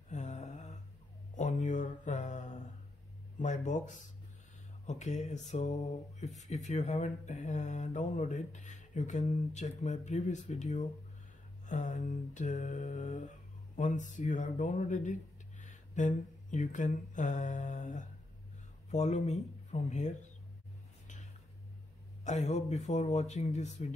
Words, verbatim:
uh, on your uh, my box. Okay, so if, if you haven't uh, downloaded, you can check my previous video, and uh, once you have downloaded it, then you can uh, follow me from here. I hope before watching this video